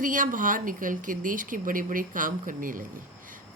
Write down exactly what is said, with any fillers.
स्त्रियां बाहर निकल के देश के बड़े बड़े काम करने लगी।